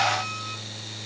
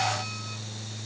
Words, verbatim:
(no speech)